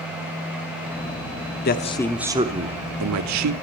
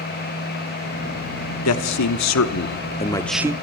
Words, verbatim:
Death seemed certain, and my cheek